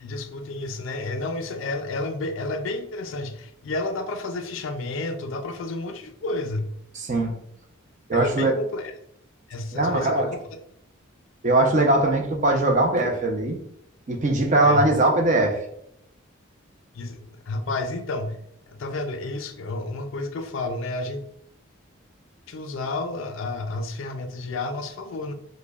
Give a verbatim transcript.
Discutem isso, né? É, não, isso, ela, ela, é bem- ela é bem interessante. E ela dá para fazer fichamento, dá para fazer um monte de coisa. Sim. Eu Ela é acho, bem le... completa. Essa Não, é dispensa é bem ótimo. completa. Eu acho legal também que tu pode jogar um P D F ali e pedir para ela É. analisar o P D F. Isso- rapaz, então, tá vendo? É isso, é uma coisa que eu falo, né? A gente usar a- a- as ferramentas de I A a nosso favor, né?